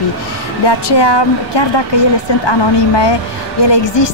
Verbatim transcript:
De aceea, chiar dacă ele sunt anonime, ele există.